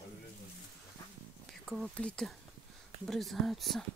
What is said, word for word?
Фигово плиты брызгаются.